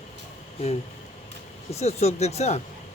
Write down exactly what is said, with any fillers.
হুম চোখ দেখছা